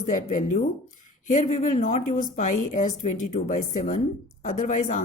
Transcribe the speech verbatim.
that value. Here we will not use pi as twenty-two by seven, otherwise